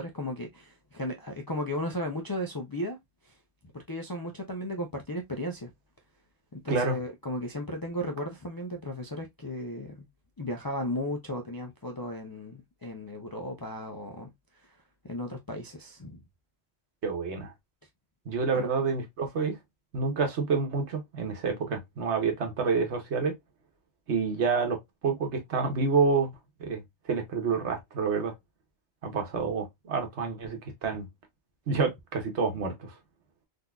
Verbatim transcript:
es como que es como que uno sabe mucho de sus vidas, porque ellos son muchos también de compartir experiencias. Entonces, claro. como que siempre tengo recuerdos también de profesores que viajaban mucho o tenían fotos en, en Europa o en otros países. Qué buena. Yo la verdad de mis profes nunca supe mucho en esa época, no había tantas redes sociales y ya los pocos que estaban vivos eh, se les perdió el rastro, la verdad. Ha pasado hartos años y que están ya casi todos muertos.